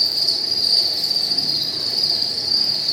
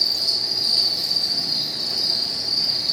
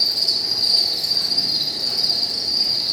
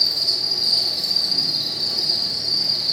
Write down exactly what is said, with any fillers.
(no speech)